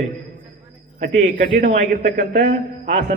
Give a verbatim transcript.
ಅತಿ ಕಠಿಣವಾಗಿರ್ತಕ್ಕಂಥ ಆ